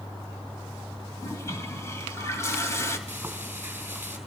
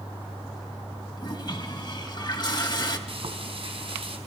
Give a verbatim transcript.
(no speech)